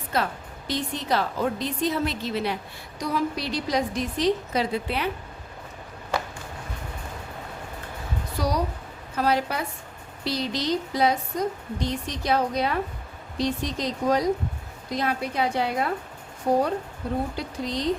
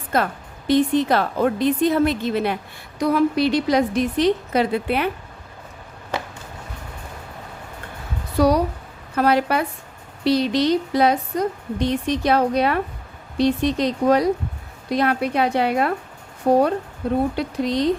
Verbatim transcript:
का, पीसी का और डीसी हमें गिवन है, तो हम पीडी प्लस डीसी कर देते हैं। सो हमारे पास पीडी प्लस डीसी क्या हो गया, पीसी के इक्वल, तो यहाँ पे क्या आ जाएगा फोर रूट थ्री